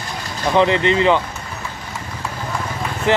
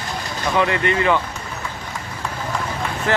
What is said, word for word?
အခုဒီပြီးပြီးတော့